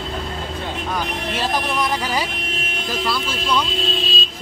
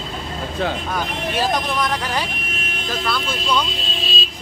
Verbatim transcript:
अच्छा हाँ, ये रहता हमारा घर है। कल शाम को इसको हम